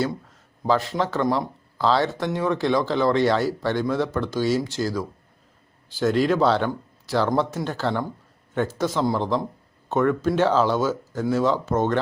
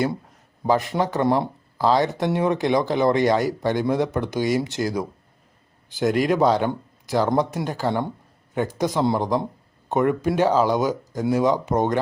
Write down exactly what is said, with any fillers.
ഭക്ഷണക്രമം ആയിരത്തഞ്ഞൂറ് കിലോ കലോറിയായി പരിമിതപ്പെടുത്തുകയും ചെയ്തു. ശരീരഭാരം, ചർമ്മത്തിൻ്റെ കനം, രക്തസമ്മർദ്ദം, കൊഴുപ്പിൻ്റെ അളവ് എന്നിവ പ്രോഗ്രാം